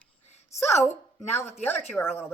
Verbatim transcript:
So now that the other two are a little bit